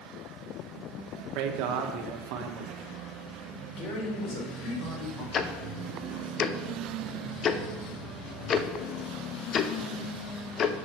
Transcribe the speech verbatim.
Pray God we will find them. Gary was a Peabody uncle.